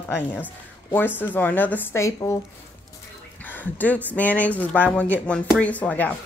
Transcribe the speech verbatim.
onions. Oysters are another staple. Duke's mayonnaise was buy one get one free, so I got